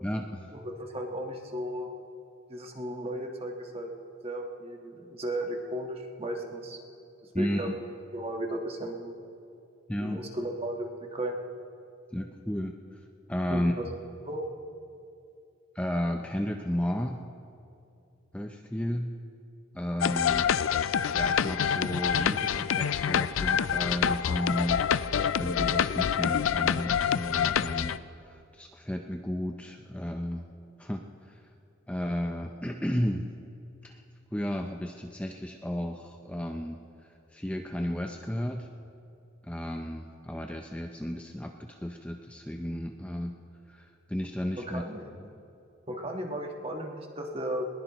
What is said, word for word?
Ja. Und wird das halt auch nicht so dieses neue Zeug ist halt sehr viel sehr elektronisch meistens. Deswegen da Mhm. ich immer wieder bisschen in Ja. instrumentale Musik rein. Sehr cool. Und was Ähm so? Äh, Kendrick Lamar höre ich viel. Ähm, ja, ich mag so Musical Factory auf jeden Fall. Ähm, also sowas mit dem ähm, ähm, das gefällt mir gut. Äh, äh, früher habe ich tatsächlich auch ähm, viel Kanye West gehört. Ähm, aber der ist ja jetzt so ein bisschen abgedriftet, deswegen äh, bin ich da Von nicht mehr. Kanye von Kanye mag ich vor allem nicht, dass er